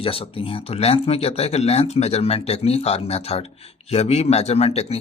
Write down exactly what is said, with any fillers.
जा सकती हैं। तो लेंथ में कहता है कि लेंथ मेजरमेंट टेक्निक और मेथड, यह भी मेजरमेंट टेक्निक